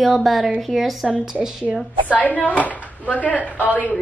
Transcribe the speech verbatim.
Feel better. Here's some tissue. Side note, look at all the